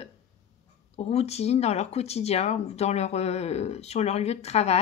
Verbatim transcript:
routine, dans leur quotidien ou dans leur, euh, sur leur lieu de travail.